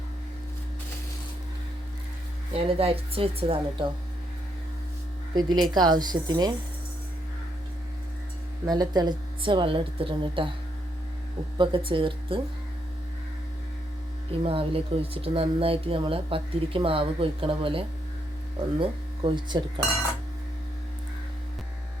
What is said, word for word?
ഞാനിത് അരച്ച് വെച്ചതാണ് കേട്ടോ. അപ്പം ഇതിലേക്ക് ആവശ്യത്തിന് നല്ല തിളച്ച വെള്ളം എടുത്തിട്ടുണ്ട് കേട്ടോ. ഉപ്പൊക്കെ ചേർത്ത് ഈ മാവിലേക്ക് ഒഴിച്ചിട്ട് നന്നായിട്ട് നമ്മൾ പത്തിരിക്ക് മാവ് കൊഴിക്കണ പോലെ ഒന്ന് കൊഴിച്ചെടുക്കണം.